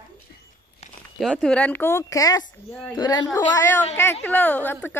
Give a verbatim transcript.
Yo duranku, guys. Duranku ayo kek lo.